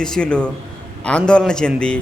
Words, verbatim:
శిష్యులు ఆందోళన చెంది